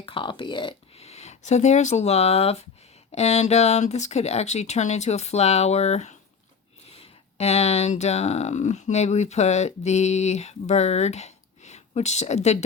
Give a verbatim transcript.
copy it. So there's love. And um, this could actually turn into a flower. And um, maybe we put the bird, which the